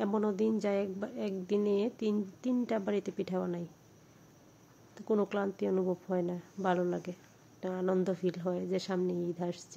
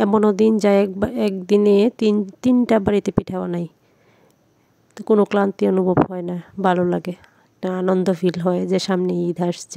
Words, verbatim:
এমনও দিন যায় একবার একদিনে তিন তিনটা বাড়িতে পিঠা বানাই, তো কোনো ক্লান্তি অনুভব হয় না, ভালো লাগে, একটা আনন্দ ফিল হয় যে সামনে ঈদ আসছে।